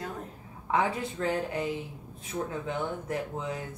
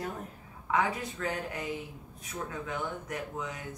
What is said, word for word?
I just read a short novella that was